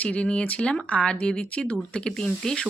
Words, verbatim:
চিড়ে নিয়েছিলাম আর দিয়ে দিচ্ছি দূর থেকে তিনটে